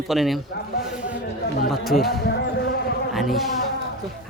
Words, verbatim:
Ko rin yung batur ani